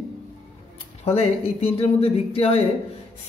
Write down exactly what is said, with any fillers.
ফলে এই তিনটের মধ্যে বিক্রিয়া হয়ে